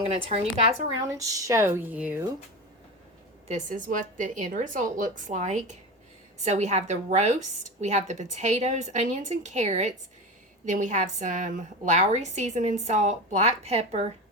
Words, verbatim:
I'm going to turn you guys around and show you. This is what the end result looks like. So we have the roast, we have the potatoes, onions, and carrots. Then we have some Lowry seasoning salt, black pepper,